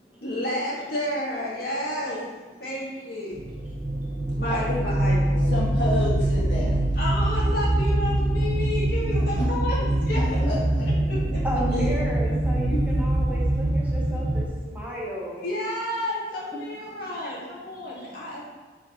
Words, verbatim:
Laughter, yes, thank you. My, my, some hugs in there. Oh, I love you, Mama Mimi. Give me the hugs. Yeah. Oh, here, so you can always look at yourself and smile. Yeah.